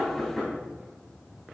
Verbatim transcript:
(no speech)